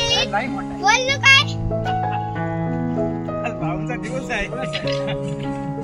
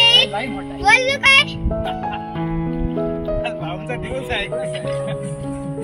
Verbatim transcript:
बोल काय? भाऊंचा दिवस आहे.